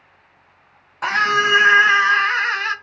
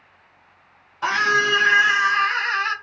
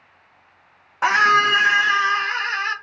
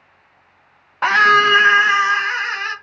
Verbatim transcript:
Ah!